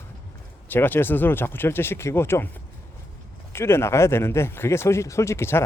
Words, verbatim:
제가 제 스스로 자꾸 절제시키고 좀 줄여 나가야 되는데 그게 솔직, 솔직히 잘